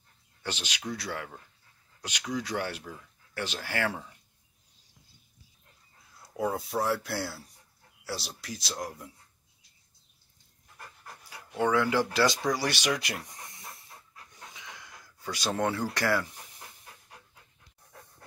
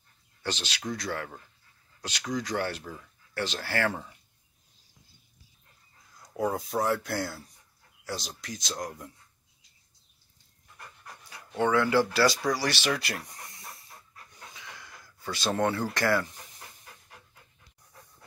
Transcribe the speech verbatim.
as a screwdriver, a screwdriver as a hammer, or a fry pan as a pizza oven, or end up desperately searching for someone who can.